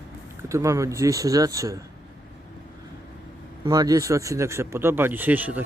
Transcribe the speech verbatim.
Tu mamy dzisiejsze rzeczy. Mam nadzieję, że odcinek się podoba. Dzisiejszy taki